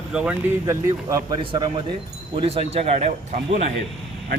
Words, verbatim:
गवंडी गल्ली परिसरामध्ये पोलिसांच्या गाड्या थांबून आहेत